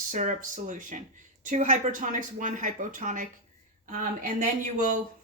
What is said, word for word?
syrup solution. Two hypertonics, one hypotonic, um, and then you will